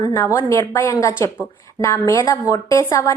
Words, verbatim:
ఉన్నావో నిర్భయంగా చెప్పు. నా మీద ఒట్టేసావా